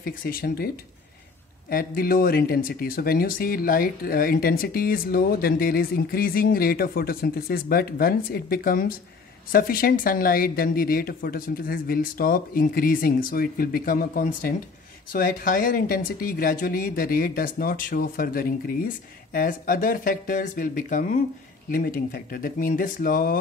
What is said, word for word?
fixation rate at the lower intensity. So when you see light uh, intensity is low, then there is increasing rate of photosynthesis, but once it becomes sufficient sunlight, then the rate of photosynthesis will stop increasing, so it will become a constant. So at higher intensity, gradually the rate does not show further increase as other factors will become limiting factor. That means this law